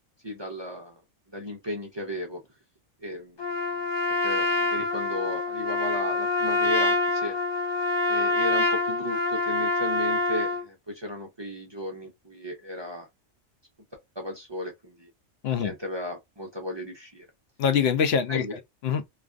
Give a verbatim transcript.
Sì, dal dagli impegni che avevo. Ehm, perché magari quando arrivava la la primavera, anche se, ehm, era un po' più brutto tendenzialmente, eh, poi c'erano quei giorni in cui era spuntava il sole, quindi Mh-mh. niente, aveva molta voglia di uscire. No, dico invece nel ca E mh-mh.